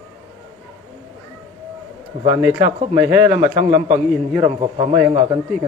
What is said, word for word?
วันนี้ถ้าครบไม่แห่แล้วมาทั้งลำปังอินที่รำพบพม่ายังอากันตี